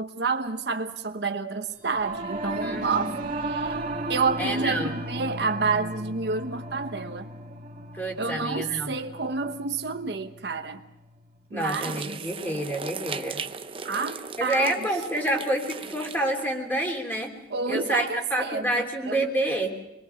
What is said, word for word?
outros alunos, sabe? Eu fiz faculdade em outra cidade. Então, nossa, eu É, aprendi a não. comer à base de miojo e mortadela. Putz, Eu não amiga, não. sei como eu funcionei, cara. Nossa, amiga, Mas, guerreira, guerreira. Mas aí é bom que rapaz, você já foi se fortalecendo daí, né? Eu hoje saí da é cedo. faculdade um Eu bebê.